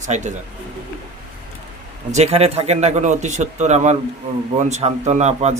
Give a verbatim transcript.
সাইডে যান। যেখানে থাকেন না কোনো অতি সত্বর আমার বোন শান্তনা আপা